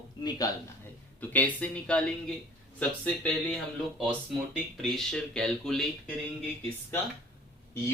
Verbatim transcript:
निकालना है। तो कैसे निकालेंगे? सबसे पहले हम लोग ऑस्मोटिक प्रेशर कैलकुलेट करेंगे। किसका?